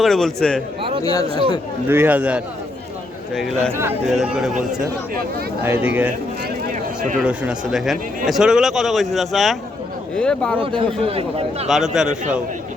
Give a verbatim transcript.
করে বলছে দুই হাজার এগুলা দুই হাজার করে বলছে। আর এদিকে ছোট রসুন আছে দেখেন, ছোটগুলো কত কইছে চাচা? বারো তেরোশো